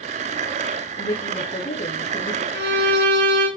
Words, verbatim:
Avec une batterie, elle est